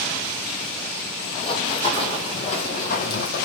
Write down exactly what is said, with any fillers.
(no speech)